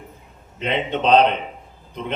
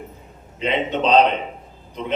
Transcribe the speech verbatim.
बेहाइंड the bar है।